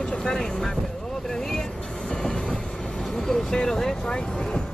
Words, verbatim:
Estar en el mar, pero dos o tres días, un crucero de eso hay.